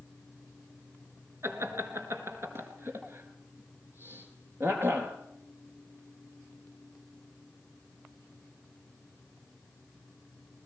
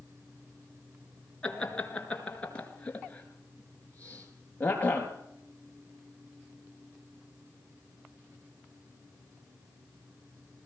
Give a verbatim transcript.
(no speech)